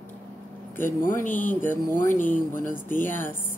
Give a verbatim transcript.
Good morning, good morning, buenos dias.